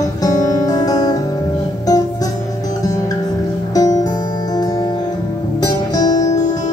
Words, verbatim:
(no speech)